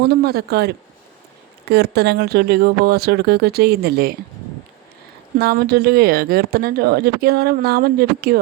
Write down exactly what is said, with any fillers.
മൂന്ന് മതക്കാരും കീർത്തനങ്ങൾ ചൊല്ലുകയോ ഉപവാസം എടുക്കുകയൊക്കെ ചെയ്യുന്നില്ലേ? നാമം ചൊല്ലുകയോ, കീർത്തനം ജപിക്കുക എന്ന് പറയുമ്പോൾ നാമം ജപിക്കുക,